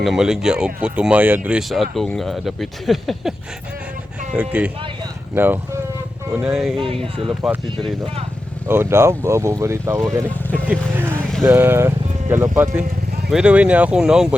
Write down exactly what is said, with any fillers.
na maligya og putumaya diri sa atong uh, dapit. Okay. Now, unay silapati diri no. Oh, dab, abo bali tawag ani. The kalapati. By the way, niya akong naong